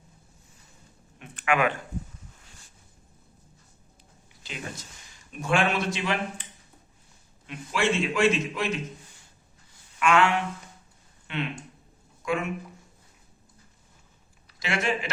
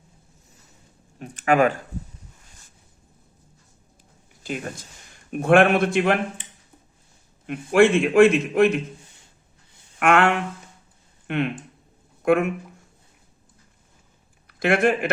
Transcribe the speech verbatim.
আবার ঠিক আছে, ঘোড়ার মতো চিবান, ওই দিকে ওই দিকে ওই দিকে আ হুম করুন, ঠিক আছে। এটা